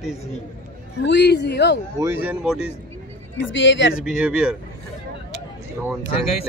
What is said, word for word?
is he? Who is he? Oh. Who is and what is his behavior? His behavior. Nonsense.